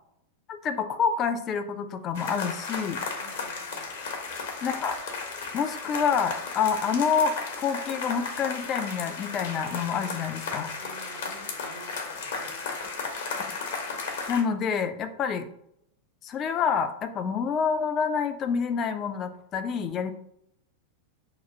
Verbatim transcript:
あとやっぱ後悔してることとかもあるし、なんか、もしくは、あ、あの光景がもう一回見たいみたいみたいなのもあるじゃないですか。なので、やっぱり、それは、やっぱ戻らないと見れないものだったり、やり